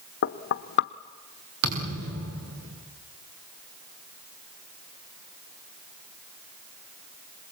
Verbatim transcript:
(no speech)